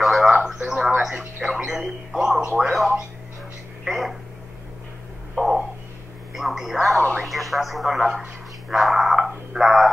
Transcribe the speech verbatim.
Pero me va, ustedes me van a decir, pero miren, ¿cómo puedo ver o enterarnos de qué está haciendo la, la, la